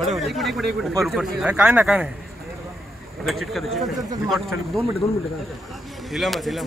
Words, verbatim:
ऊपर ऊपर काय ना काय नाही चिटका दे चिटका दोन मिनट दोन मिनट हिला मत हिला